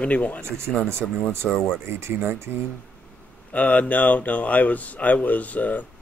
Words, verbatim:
seventy-one. sixty-nine to seventy-one, so what, eighteen, nineteen? Uh, no, no, I was, I was, uh,